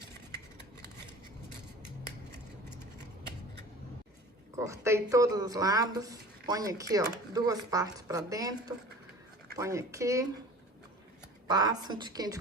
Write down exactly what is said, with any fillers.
Cortei todos os lados. Põe aqui, ó, duas partes pra dentro. Põe aqui. Passa um tiquinho de